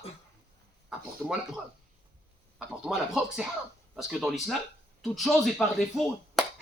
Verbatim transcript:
Apporte-moi la preuve. Apporte-moi la preuve que c'est haram. Parce que dans l'islam, toute chose est par défaut